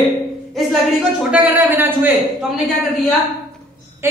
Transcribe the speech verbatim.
इस लकड़ी को छोटा कर रहा है बिना छुए, तो हमने क्या कर दिया,